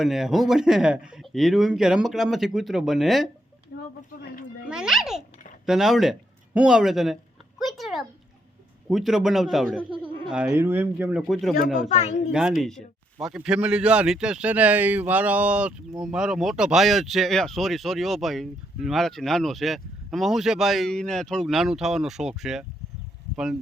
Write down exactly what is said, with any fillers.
બને હું બને હીરો એમ કે રમકડામાંથી કૂતરો બને તને આવડે શું આવડે તને કૂતરો કૂતરો બનાવતા આવડે હા હીરો એમ કે અમને કૂતરો બનાવતા ગાંડી છે બાકી ફેમિલી જો આ રીતેશ છે ને એ મારો મારો મોટો ભાઈ જ છે એ સોરી સોરી ઓ ભાઈ મારાથી નાનો છે એમાં શું છે ભાઈ એને થોડુંક નાનું થવાનો શોખ છે પણ